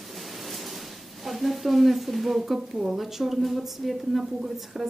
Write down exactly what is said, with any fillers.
Однотонная футболка пола черного цвета на пуговицах.